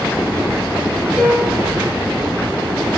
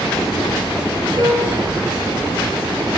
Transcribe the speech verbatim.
(no speech)